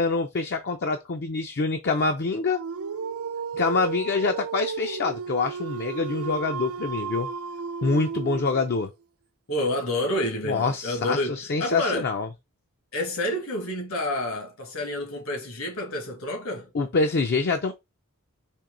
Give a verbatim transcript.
fechar contrato com o Vinícius Júnior e Camavinga. Camavinga já tá quase fechado, que eu acho um mega de um jogador pra mim, viu? Muito bom jogador. Pô, eu adoro ele, velho. Nossa, eu adoro acho ele. Sensacional. Agora, é sério que o Vini tá, tá se alinhando com o P S G pra ter essa troca? O P S G já tem um